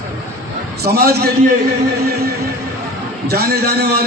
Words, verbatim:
समाज के लिए जाने जाने वाले